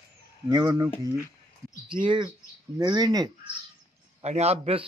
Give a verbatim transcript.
निवडणूक ही जे नवीन आहेत आणि अभ्यास